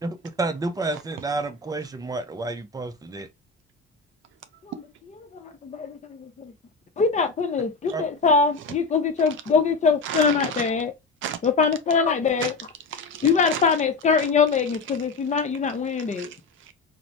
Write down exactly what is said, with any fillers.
DuPont sent out a question mark while you posted it. We not putting it. You get time. You go get your go get your spinner like that. Go find a spinner like that. You gotta find that skirt in your leggings because if you're not, you're not wearing that.